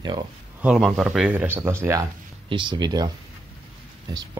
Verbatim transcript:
Joo. Holmankorpi yhdessä tosiaan. Hissivideo. Espoo.